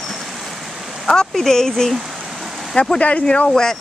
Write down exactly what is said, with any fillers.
Uppy daisy. Now poor Daddy's gonna get all wet.